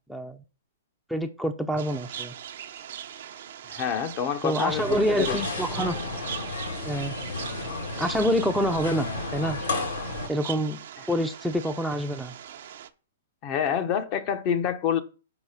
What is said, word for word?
বা প্রেডিক্ট করতে পারবো না আসলে। হ্যাঁ তোমার তো কথা আমি আশা করি বুঝতে আর কি পেরেছি। কখনো, হ্যাঁ, আশা করি কখনো হবে না, তাই না? এরকম পরিস্থিতি কখনো আসবে না। হ্যাঁ জাস্ট একটা চিন্তা করলে